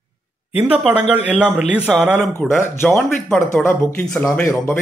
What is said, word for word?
இந்த படங்கள் எல்லாம் ரிலீஸ் ஆனாலும் கூட ஜான் விக் படத்தோட புக்கிங்ஸ் எல்லாமே ரொம்பவே